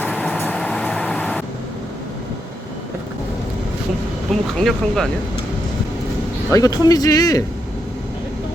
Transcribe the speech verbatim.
너무 강력한 거 아니야? 아 이거 톰이지.